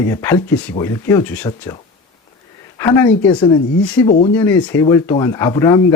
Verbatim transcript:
이게 밝히시고 일깨워 주셨죠. 하나님께서는 이십오 년의 세월 동안 아브라함과